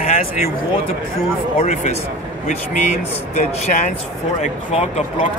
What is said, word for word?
has a waterproof orifice, which means the chance for a clog or blocked